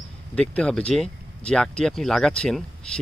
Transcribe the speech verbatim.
দেখতে হবে যে যে আগটি আপনি লাগাচ্ছেন